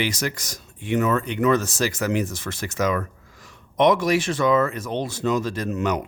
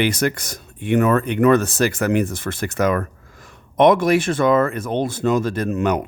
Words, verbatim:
Basics. Ignore, ignore the six. That means it's for sixth hour. All glaciers are is old snow that didn't melt.